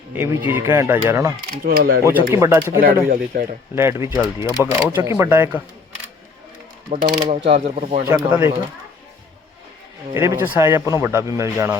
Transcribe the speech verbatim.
ਇਹ ਵੀ ਚੀਜ਼ ਘੈਂਟ ਆ ਯਾਰ ਹਨਾ। ਉਹ ਚੱਕੀ ਵੱਡਾ ਚੱਕੀ ਲਾਈਟ ਵੀ ਚੱਲਦੀ ਚਾਟ ਲਾਈਟ ਵੀ ਚੱਲਦੀ ਆ ਬਗਾ। ਉਹ ਚੱਕੀ ਵੱਡਾ ਇੱਕ ਵੱਡਾ ਮਤਲਬ ਚਾਰਜਰ ਪਰ ਪੁਆਇੰਟ ਚੱਕ ਤਾਂ ਦੇਖ। ਇਹਦੇ ਵਿੱਚ ਸਾਈਜ਼ ਆਪਾਂ ਨੂੰ ਵੱਡਾ ਵੀ ਮਿਲ ਜਾਣਾ।